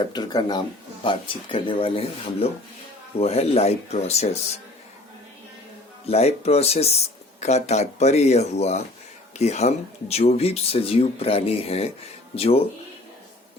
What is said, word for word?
Chapter का नाम बातचीत करने वाले हैं हम लोग, वो है लाइफ प्रोसेस। लाइफ प्रोसेस का तात्पर्य यह हुआ कि हम जो भी सजीव प्राणी हैं जो